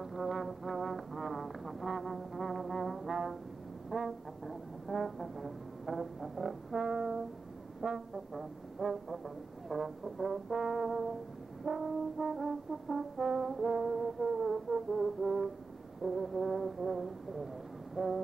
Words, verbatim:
(no speech)